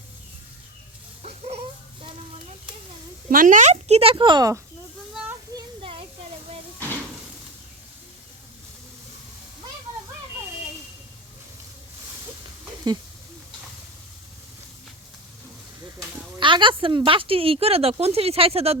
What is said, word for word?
মান্নাত কি দেখো? আগাছ বাসটি ই করে দাও, কোন সিটি ছাইছে দাও।